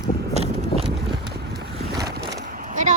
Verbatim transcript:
กระโด